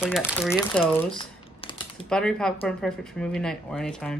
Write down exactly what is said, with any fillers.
We got three of those. It's buttery popcorn, perfect for movie night or anytime.